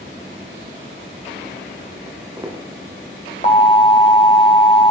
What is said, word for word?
(no speech)